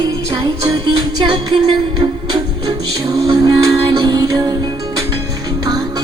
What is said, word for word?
চাই যদি যাক না সোনালি রোদ